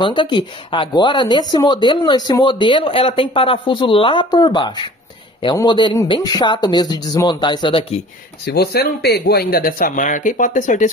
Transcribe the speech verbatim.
aqui. Agora, nesse modelo, nesse modelo, ela tem parafuso lá por baixo. É um modelinho bem chato mesmo de desmontar isso daqui. Se você não pegou ainda dessa marca, aí pode ter certeza